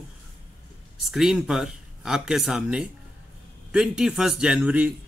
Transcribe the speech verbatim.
screen पर आपके सामने इक्कीस जनवरी